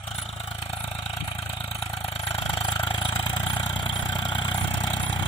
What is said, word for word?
(no speech)